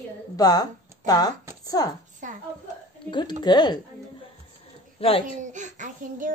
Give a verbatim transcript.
Ba, ta, sa. Good girl. Right. I can, I can do